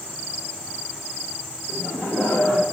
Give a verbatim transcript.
(no speech)